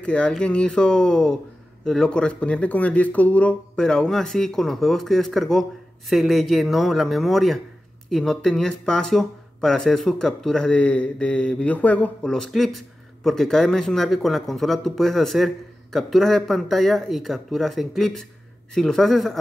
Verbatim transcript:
que alguien hizo lo correspondiente con el disco duro, pero aún así con los juegos que descargó se le llenó la memoria y no tenía espacio para hacer sus capturas de, de videojuegos o los clips, porque cabe mencionar que con la consola tú puedes hacer capturas de pantalla y capturas en clips. Si los haces